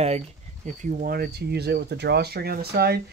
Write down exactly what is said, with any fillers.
bag if you wanted to use it with the drawstring on the side.